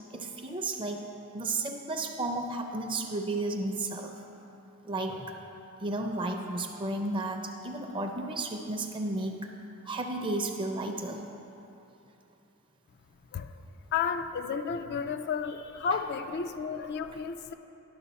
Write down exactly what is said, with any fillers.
It feels like the simplest form of happiness revealing itself. Like, you know, life whispering that even ordinary sweetness can make heavy days feel lighter. And isn't it beautiful how bakeries make you feel safe?